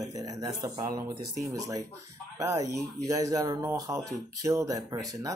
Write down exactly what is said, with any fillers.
like that. And that's the problem with this team, is like, wow, you, you guys gotta know how to kill that person. Not